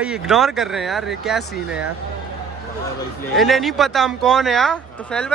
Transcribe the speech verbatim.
Ignore कर रहे हैं यार, ये क्या सीन है यार, इन्हें नहीं पता हम कौन है यार। तो